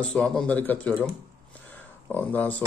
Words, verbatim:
soğan, onları katıyorum. Ondan sonra